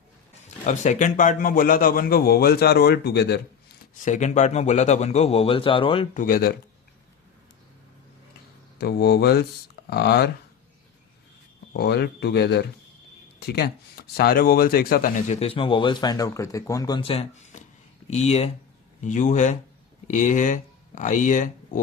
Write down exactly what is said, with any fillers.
अब second part में बोला था अपन को vowels are all together. Second part में बोला था अपन को वोवल्स आर ऑल टुगेदर, तो वोवल्स आर ऑल टुगेदर, ठीक है, सारे वोवल्स एक साथ आने चाहिए। तो इसमें वोवल्स फाइंड आउट करते हैं कौन कौन से हैं। ई है, यू है, ए है, आई है, ओ